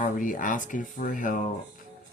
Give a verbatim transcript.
Already asking for help.